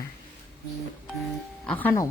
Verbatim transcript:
เอาขนม